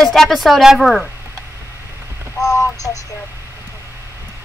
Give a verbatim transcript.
episode ever. Oh, I'm so scared.